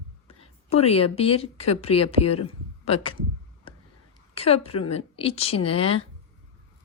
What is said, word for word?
Buraya bir köprü yapıyorum. Bakın. Köprümün içine